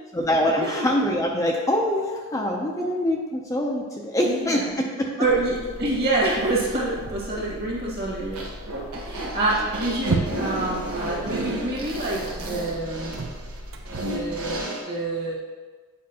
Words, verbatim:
So that when I'm hungry, I'll be like, oh yeah, we're gonna make pozole today. Or, yeah, pozole, pozole, green pozole. Uh, did you, uh, uh, maybe, maybe like the, the, the